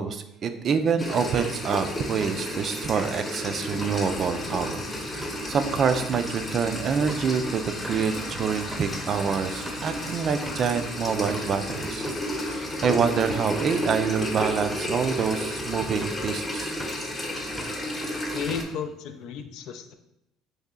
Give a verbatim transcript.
It even opens up ways to store excess renewable power. Some cars might return energy to the grid during peak hours, acting like giant mobile batteries. I wonder how A I will balance all those moving pieces. We need both to grid system